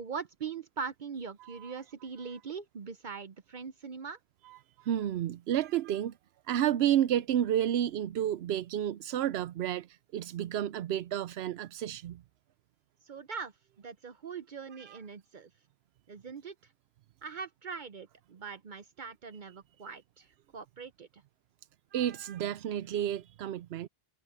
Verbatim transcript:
What's been sparking your curiosity lately beside the French cinema? Hmm, let me think. I have been getting really into baking sort of bread. It's become a bit of an obsession. So tough, that's a whole journey in itself, isn't it? I have tried it, but my starter never quite cooperated. It's definitely a commitment.